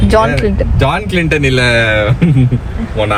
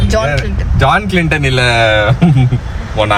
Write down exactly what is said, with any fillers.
John Clinton John Clinton இல்ல